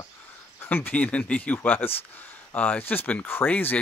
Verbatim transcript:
being in the U S Uh, it's just been crazy.